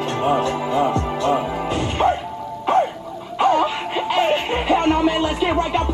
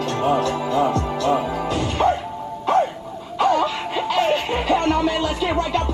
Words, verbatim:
Hell no, man, let's get right up.